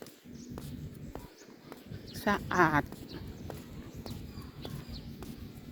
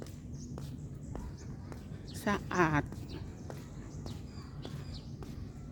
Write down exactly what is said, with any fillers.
สะอาด